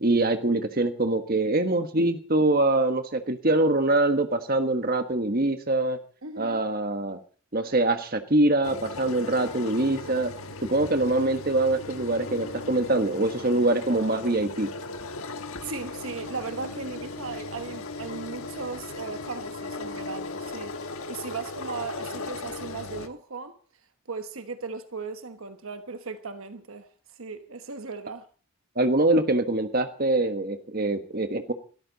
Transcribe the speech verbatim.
y hay publicaciones como que hemos visto a, no sé, a Cristiano Ronaldo pasando el rato en Ibiza, Ujú. a, no sé, a Shakira pasando el rato en Ibiza. Supongo que normalmente van a estos lugares que me estás comentando, o esos son lugares como más V I P. Sí, sí, la verdad que en Ibiza hay, hay, hay muchos eh, famosos en verano, sí. Y si vas como a, a sitios así más de lujo, pues sí que te los puedes encontrar perfectamente. Sí, eso es verdad. Algunos de los que me comentaste, eh, eh, eh,